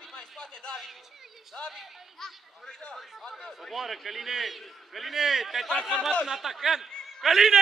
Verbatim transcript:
Mai spate, David! David! Coboară, Căline! Căline, te-ai transformat în atacant! Căline!